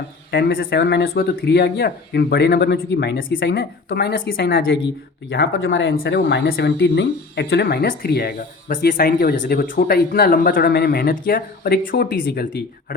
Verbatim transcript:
Ten में से seven minus हुआ तो थ्री आ गया, लेकिन बड़े नंबर में चूंकि माइनस की साइन है तो माइनस की साइन आ जाएगी। तो यहाँ पर जो हमारा आंसर है वो माइनस सेवनटीन नहीं, एक्चुअली माइनस थ्री आएगा। बस ये साइन की वजह से देखो, छोटा इतना लंबा चौड़ा मैंने मेहनत किया और एक छोटी सी गलती।